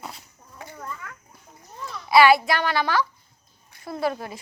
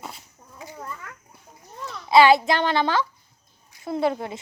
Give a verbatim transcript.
জামা নামাও সুন্দর করে।